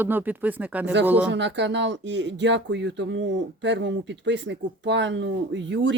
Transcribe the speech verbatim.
Одного підписника не було. Заходжу на канал і дякую тому першому підписнику, пану Юрію.